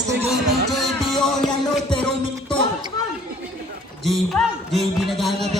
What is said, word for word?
J B, J B o yan o, pero minto. J B nagagabi